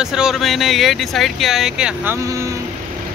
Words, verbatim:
असर और मैंने ये डिसाइड किया है कि हम